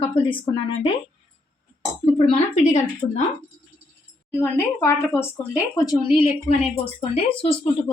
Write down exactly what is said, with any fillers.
కప్పులు తీసుకున్నానండి. ఇప్పుడు మనం పిండి కలుపుకుందాం. ఇదిగోండి వాటర్ పోసుకోండి, కొంచెం నీళ్ళు ఎక్కువగానే పోసుకోండి, చూసుకుంటూ